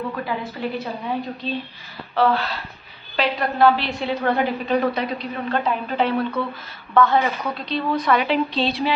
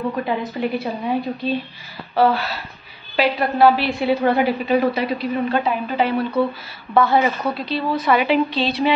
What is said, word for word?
लोगों को टेरेस पे लेके चलना है, क्योंकि पेट रखना भी इसीलिए थोड़ा सा डिफ़िकल्ट होता है, क्योंकि फिर उनका टाइम टू टाइम उनको बाहर रखो, क्योंकि वो सारे टाइम केज में